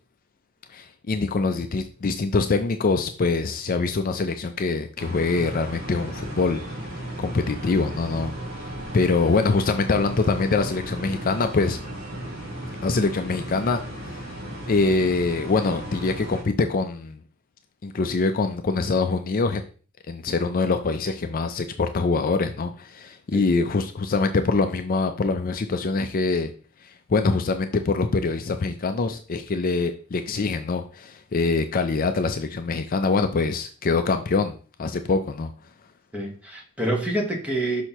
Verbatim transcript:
Y con los di- distintos técnicos, pues se ha visto una selección que, que juegue realmente un fútbol competitivo, ¿no? ¿No? Pero bueno, justamente hablando también de la selección mexicana, pues la selección mexicana, eh, bueno, diría que compite con, inclusive con, con Estados Unidos en, en ser uno de los países que más exporta jugadores, ¿no? Y jus- justamente por la misma, por las mismas situaciones que, bueno, justamente por los periodistas mexicanos es que le, le exigen, ¿no? Eh, calidad a la selección mexicana. Bueno, pues quedó campeón hace poco, ¿no? Sí. Pero fíjate que